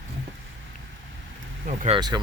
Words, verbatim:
No cars coming.